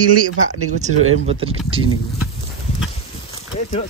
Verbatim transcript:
Cilik Pak niku jeruke mboten gedhi niku. Eh jeruk